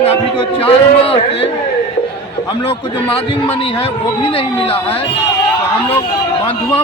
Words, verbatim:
अभी जो चार माह से हम लोग को जो मार्जिन मनी है वो भी नहीं मिला है, तो हम लोग बंधुआ